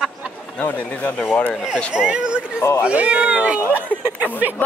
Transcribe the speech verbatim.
No, they lived underwater in the fishbowl. Oh, I think.